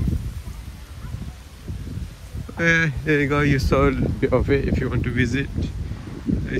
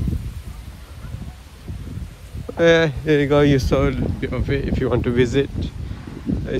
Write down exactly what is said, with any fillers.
Uh, here you go, your Seoul bit of it if you want to visit.